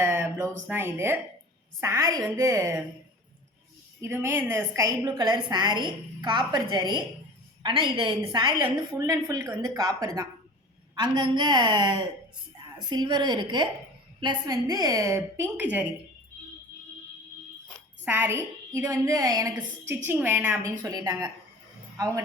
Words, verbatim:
Blouse தான் இது. சாரீ வந்து இதுவுமே இந்த sky blue colour sari, copper zari. ஆனால் இது இந்த சாரியில் வந்து ஃபுல் அண்ட் ஃபுல்க்கு வந்து காப்பர் தான். அங்கங்கே சில்வரும் இருக்குது, ப்ளஸ் வந்து பிங்க் ஜரி சாரீ. இது வந்து எனக்கு ஸ்டிச்சிங் வேணாம் அப்படின்னு சொல்லிட்டாங்க அவங்க.